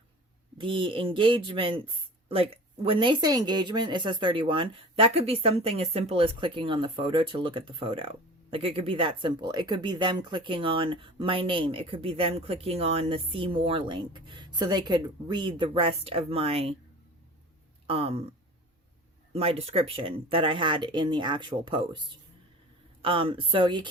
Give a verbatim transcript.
the engagements, like when they say engagement, it says thirty-one. That could be something as simple as clicking on the photo to look at the photo. Like it could be that simple. It could be them clicking on my name. It could be them clicking on the see more link so they could read the rest of my, um, my description that I had in the actual post. Um, so you can't